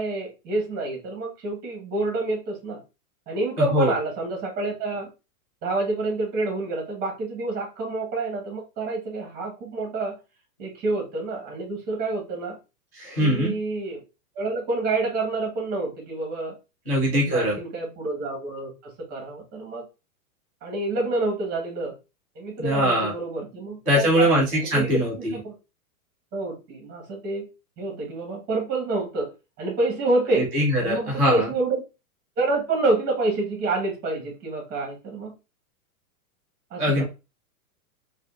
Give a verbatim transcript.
हेच नाहीये. तर मग शेवटी बोर्डम येतच ना आणि इन्कम पण हो. आलं. समजा सकाळी आता दहा वाजेपर्यंत ट्रेड होऊन गेला, तर बाकीचा दिवस अख्खा मोकळा आहे ना, तर मग करायचं काय? हा खूप मोठा एक हे होतं ना आणि दुसरं काय होतं ना, हं. की त्यावेळेला कोण गाईड करणारं पण नव्हतं, की बाबा अगदी कसं खरं. आणखीन काय पुढं जावं, कसं करावं? तर मग आणि लग्न नव्हतं झालेलं. हे मित्र नसायचे हां. बरोबर. तर मग काय त्याच्यामुळे करायचं? मानसिक मग शांती घरी नव्हती. नव्हती. मग असं ते हे होतं, की बाबा पर्पज नव्हतं आणि पैसे होते. अगदी पण खरं. मग ते हां. पैसे एवढे गरज पण नव्हती ना पैशाची, की आलेच पाहिजेत किंवा काय. तर मग असं अग झालं.